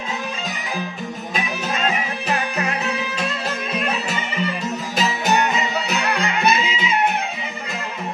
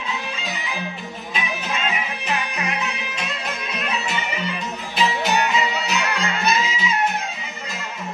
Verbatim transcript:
(no speech)